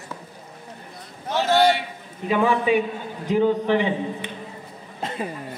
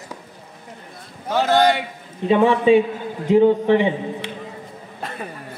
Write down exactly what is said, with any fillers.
Tiga mate zero seven.